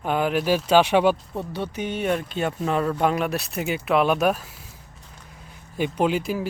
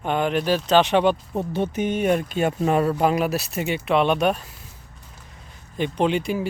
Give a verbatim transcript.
আর এদের চাষাবাদ পদ্ধতি আর কি আপনার বাংলাদেশ থেকে একটু আলাদা। এই পলিথিন